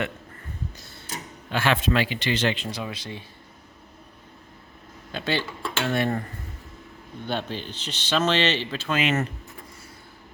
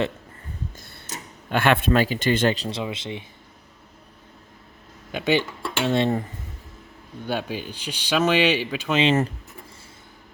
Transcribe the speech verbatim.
I have to make in two sections, obviously. That bit and then that bit. It's just somewhere between